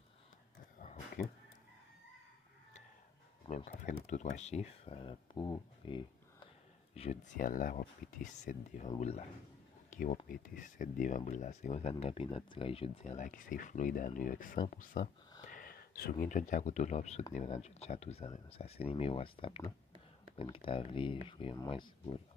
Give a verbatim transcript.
Ok. Même qu'à faire tout trois chiffres pour et je dis là on péter sept devant boule là. Qui on péter sept devant boule là, c'est ça nous gagne notre tirage je dis là qui c'est Florida New York cent pour cent. Sur une Georgia côté l'op soutenir la Georgia tout ça. Ça c'est numéro WhatsApp non. Même qui t'a voulu jouer moins